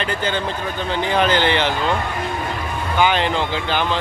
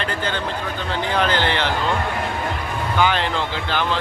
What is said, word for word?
અત્યારે મિત્રો તમે નિહાળી રહ્યા છો કાંઈ ન ઘટે આમાં